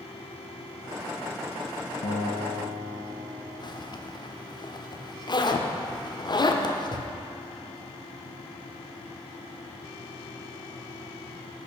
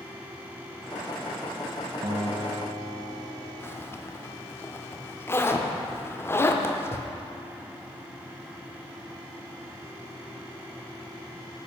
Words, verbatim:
(no speech)